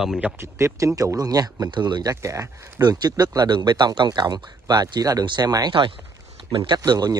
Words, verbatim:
Mình gặp trực tiếp chính chủ luôn nha. Mình thương lượng giá cả. Đường trước Đức là đường bê tông công cộng và chỉ là đường xe máy thôi. Mình cách đường bao nhiêu